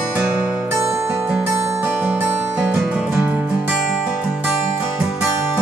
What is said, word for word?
(no speech)